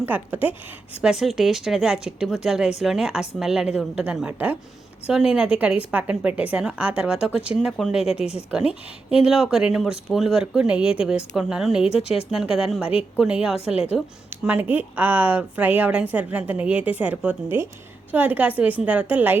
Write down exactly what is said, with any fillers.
కాకపోతే special taste అనేది ఆ చిట్టి ముత్యాల రైస్లోనే ఆ స్మెల్ అనేది ఉంటుందన్నమాట. సో నేను అది కడిగి పక్కన పెట్టేశాను. ఆ తర్వాత ఒక చిన్న కుండ అయితే తీసేసుకొని ఇందులో ఒక రెండు మూడు స్పూన్ల వరకు నెయ్యి అయితే వేసుకుంటున్నాను. నెయ్యితో చేస్తున్నాను కదా అని మరీ ఎక్కువ నెయ్యి అవసరం లేదు, మనకి ఫ్రై అవ్వడానికి సరిపడినంత నెయ్యి అయితే సరిపోతుంది. సో అది కాస్త వేసిన తర్వాత లైట్